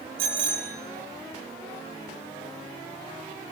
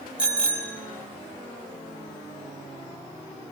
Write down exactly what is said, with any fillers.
(no speech)